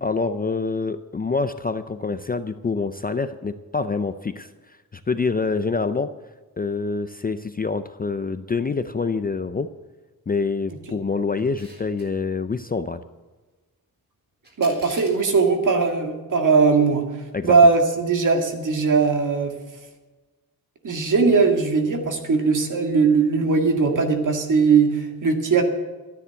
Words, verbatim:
Alors, euh, moi, je travaille comme commercial, du coup, mon salaire n'est pas vraiment fixe. Je peux dire, euh, généralement, euh, c'est situé entre euh, deux mille et trois mille euros, mais Ok. pour mon loyer, je paye euh, huit cents balles. Bah, parfait, huit cents euros par, euh, par euh, mois. Bah, Exactement. c'est déjà, c'est déjà génial, je vais dire, parce que le, sa- le, le- le loyer ne doit pas dépasser le tiers